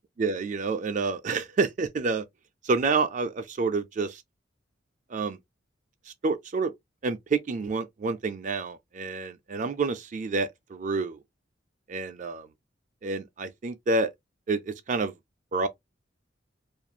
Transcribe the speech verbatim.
Yeah, you know, and, uh, and, uh, so now I I've sort of just, um, sort sort of am picking one one thing now, and and I'm gonna see that through, and, um, and I think that it it's kind of brought